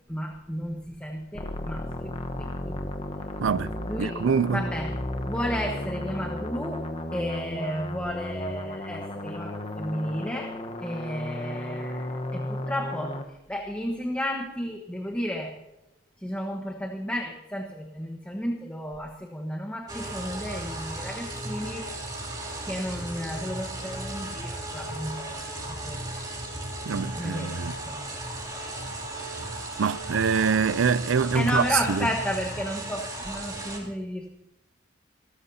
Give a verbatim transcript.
ma non si sente maschio, quindi vabbè, lui comunque vabbè, vuole essere chiamato Lulu e vuole essere chiamato femminile e, e purtroppo beh, gli insegnanti, devo dire, si sono comportati bene, nel senso che tendenzialmente lo assecondano, ma ci sono dei ragazzini che non se lo possono ma è, è, è un eh no, classico. Però aspetta, perché non so, non ho finito di dirti.